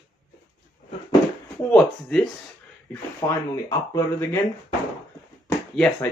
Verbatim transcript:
What's this? You finally uploaded again? Yes, I